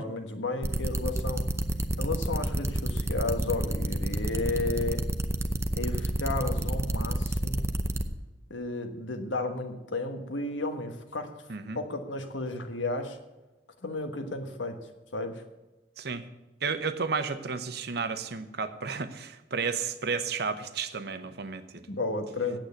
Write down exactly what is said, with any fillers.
mais ou menos bem aqui em relação, em relação às redes sociais. Olha, é, é evitar ao máximo eh, de dar muito tempo e, homem, focar-te, Uhum. foca-te nas coisas reais, que também é o que eu tenho feito, sabes? Sim. Eu estou mais a transicionar assim um bocado para, para, esse, para esses hábitos também, não vou mentir. Boa, treino.